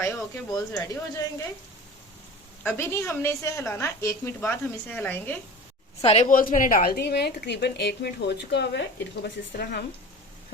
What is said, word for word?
Fry होके balls ready हो जाएंगे। अभी नहीं हमने इसे हिलाना, एक मिनट बाद हम इसे हिलाएंगे। सारे बॉल्स मैंने डाल दिए हैं, तकरीबन एक मिनट हो चुका हुआ है। इनको बस इस तरह हम